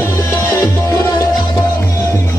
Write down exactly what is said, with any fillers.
(no speech)